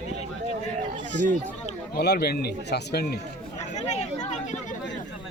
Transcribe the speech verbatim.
বলার ব্যান্ড নেই, সাসপেন্ড নেই।